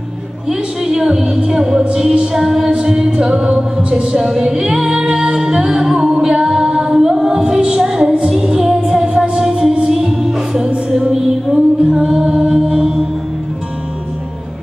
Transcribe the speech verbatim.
也许有一天我击上了枝头，成成为猎人的目标。我飞上了七天，才发现自己从此无依无靠。